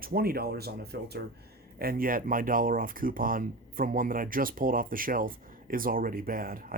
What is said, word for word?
twenty dollars on a filter, and yet my dollar off coupon from one that I just pulled off the shelf is already bad.